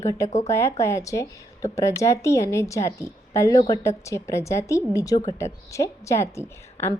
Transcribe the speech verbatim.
ઘટકો કયા કયા છે? તો પ્રજાતિ અને જાતિ. પહેલો ઘટક છે પ્રજાતિ, બીજો ઘટક છે જાતિ. આમ